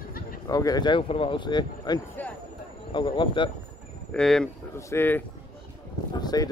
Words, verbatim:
I'll get a jail for what I'll say. In. I'll get left it. Um, say, say